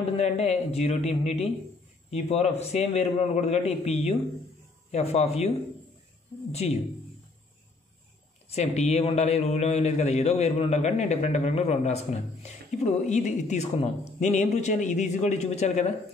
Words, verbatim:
ఉంటుందంటే zero to infinity ఈ power of same variable ఉండకూడదు కాబట్టి PU F of you జియు same TA ఉండాలి రూల్ ఏం లేదు కదా, ఏదో వేరియబుల్ ఉండాలి కాబట్టి నేను డిఫరెంట్ డిఫరెంట్గా రెండు రాసుకున్నాను. ఇప్పుడు ఇది తీసుకున్నాం, నేను ఏం ప్రూవ్ చేయాలి, ఇది ఈజీ కూడా చూపించాలి కదా.